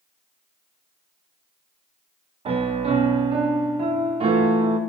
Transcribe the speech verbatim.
(no speech)